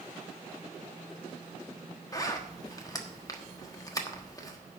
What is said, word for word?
(no speech)